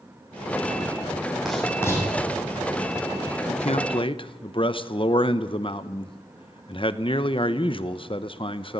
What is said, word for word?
We camped late abreast the lower end of the mountain and had nearly our usual satisfying supper.